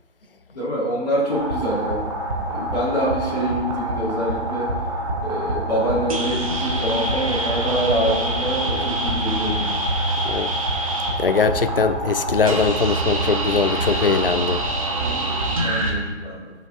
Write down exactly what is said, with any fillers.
Değil mi? Onlar çok güzel. Ben de abi şeye gittiğimde özellikle e, babaannemle gittiğim zaman falan onlarla ağzımda çok iyi geliyor. Evet. Ya gerçekten eskilerden konuşmak çok güzel oldu. Çok eğlendim.